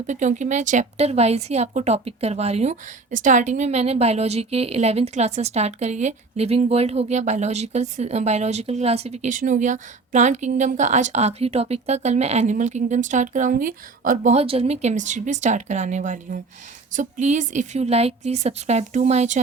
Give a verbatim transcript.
पे, क्योंकि मैं चैप्टर वाइज ही आपको टॉपिक करवा रही हूँ। स्टार्टिंग में मैंने बायोलॉजी के इलेवेंथ क्लासेस स्टार्ट करी है। लिविंग वर्ल्ड हो गया, बायोलॉजिकल बायोलॉजिकल क्लासिफिकेशन हो गया, प्लांट किंगडम का आज आखिरी टॉपिक था। कल मैं एनिमल किंगडम स्टार्ट कराऊंगी और बहुत जल्द मैं केमिस्ट्री भी स्टार्ट कराने वाली हूँ। So please if you like please subscribe to my channel.